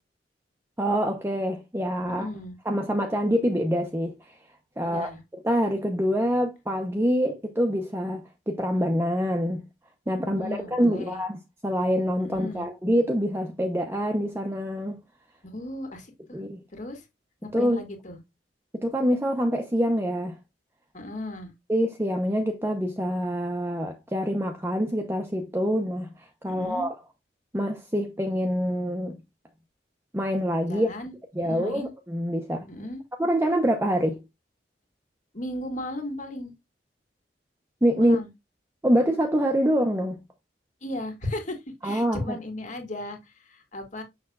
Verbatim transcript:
Oh, oke. Ya, Mhm. sama-sama candi tapi beda sih. Eee, Ya. kita hari kedua pagi itu bisa di Prambanan. Nah, Prambanan Mmm, kan oke. luas, selain nonton Mhm. candi itu bisa sepedaan di sana. Oh, asik tuh. Jadi, Terus itu ngapain lagi tuh? itu kan misal sampai siang ya. Heeh. Jadi siangnya kita bisa cari makan sekitar situ. Nah, kalau Mhm. masih pengen main lagi yang Jalan, agak mhm, jauh, main, mmm, bisa. mhm. Kamu rencana berapa hari? Minggu malam paling Mi mi pulang. oh berarti satu hari doang dong? Iya, Ah, cuman he ini aja, apa